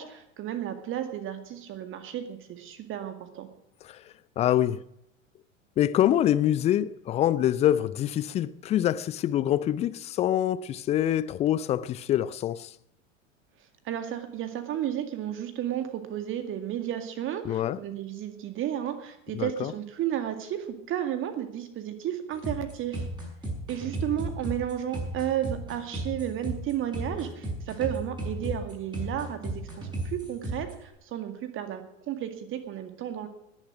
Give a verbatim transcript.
que même la place des artistes sur le marché, donc c'est super important. Ah oui. Mais comment les musées rendent les œuvres difficiles plus accessibles au grand public sans, tu sais, trop simplifier leur sens? Alors, cer- il y a certains musées qui vont justement proposer des médiations, Ouais, comme des visites guidées, hein, des tests qui sont d'accord. plus narratifs ou carrément des dispositifs interactifs. Et justement, en mélangeant œuvres, archives et même témoignages, ça peut vraiment aider à relier l'art à des expériences plus concrètes sans non plus perdre la complexité qu'on aime tant dans